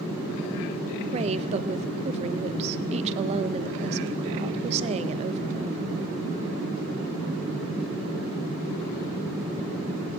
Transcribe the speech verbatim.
Grave, but with quivering lips, each alone in the place of the crowd, who sang in overtone.